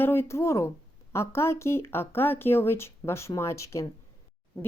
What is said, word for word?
Герой твору Акакій Акакійович Башмачкін.